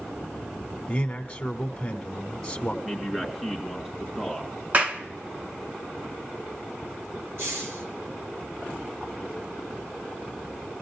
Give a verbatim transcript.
The inexorable pendulum swung. Maybe Rakeen wants to talk.